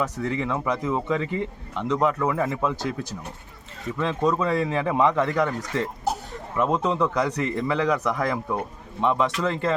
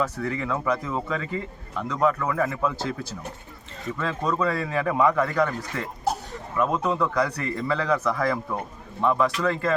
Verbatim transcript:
తిరిగినాం, ప్రతి ఒక్కరికి అందుబాటులో ఉండి అన్ని పనులు చేయించినాం. ఇప్పుడు మేము కోరుకునేది ఏంటి అంటే మాకు అధికారం ఇస్తే ప్రభుత్వంతో కలిసి ఎమ్మెల్యే గారి సహాయంతో మా బస్సులో ఇంకా